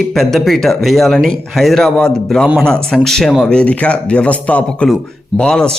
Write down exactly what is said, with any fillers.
పెద్దపీట వేయాలని హైదరాబాద్ బ్రాహ్మణ సంక్షేమ వేదిక వ్యవస్థాపకులు బాల